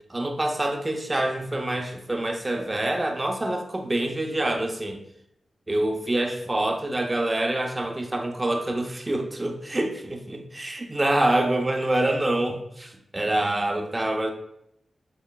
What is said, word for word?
Ano passado que a estiagem foi mais, foi mais severa, nossa, ela ficou bem judiada, assim. Eu vi as fotos da galera e eu achava que eles estavam colocando filtro na água, mas não era não. Era água que tava.